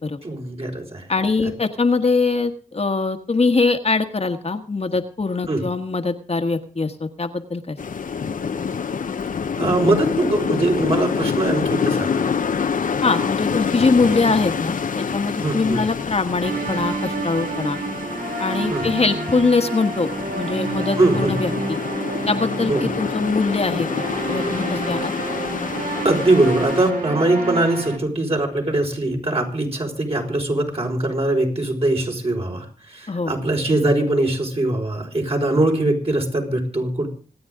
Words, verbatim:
बरोबर. हं, गरज आहे. आणि त्याच्यामध्ये अ, तुम्ही हे ॲड कराल का? मदतपूर्ण किंवा हं. मदतगार व्यक्ती असतो त्याबद्दल काय सांगाल? अ, मदत नको म्हणजे मला प्रश्न आणखी एकदा सांगा. हां, म्हणजे तुमची जी मूल्य आहेत ना, त्याच्यामध्ये हं, तुम्ही म्हणालात हं. प्रामाणिकपणा, कष्टाळूपणा आणि ते हं. हेल्पफुलनेस म्हणतो, म्हणजे मदत हं, करणं हं. व्यक्ती, त्याबद्दल काही हं. तुमचं मूल्य आहे का? किंवा तुम्ही कसे आहात? अगदी बरोबर. आता प्रामाणिकपणा आणि सचोटी जर आपल्याकडे असली, तर आपली इच्छा असते, की आपल्यासोबत काम करणारा व्यक्तीसुद्धा यशस्वी व्हावा. हो. आपला शेजारी पण यशस्वी व्हावा. एखादा अनोळखी व्यक्ती रस्त्यात भेटतो, कुठ